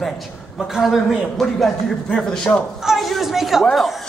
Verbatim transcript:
bench. Makayla and Liam, what do you guys do to prepare for the show? I do his makeup. Well.